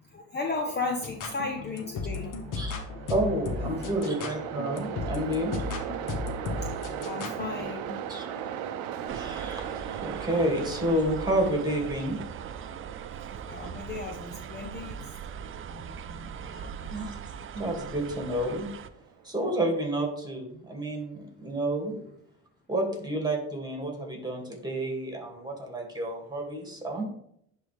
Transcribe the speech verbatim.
Hello, Francis. How are you doing today? Oh, I'm good, Rebecca. And you? I'm fine. Okay, so how have you been? Uh, my day has been splendid. That's good to know. So what have you been up to? I mean, you know, what do you like doing? What have you done today? Um, what are like your hobbies? Um,